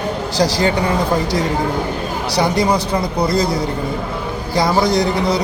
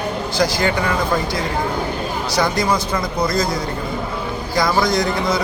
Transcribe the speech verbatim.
ശശിയേട്ടനാണ് fight ചെയ്തിരിക്കുന്നത്, ശാന്തി മാസ്റ്ററാണ് കൊറിയോ ചെയ്തിരിക്കുന്നത്, camera ചെയ്തിരിക്കുന്നത്